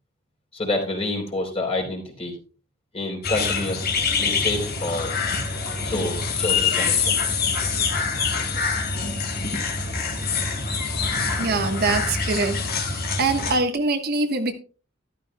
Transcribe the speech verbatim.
so that we reinforce the identity in continuously safe or so social connections. Yeah, that's correct. And ultimately, we